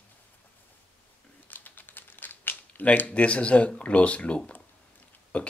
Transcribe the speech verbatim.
like this is a closed loop. Okay.